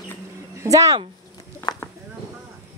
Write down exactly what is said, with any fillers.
জাম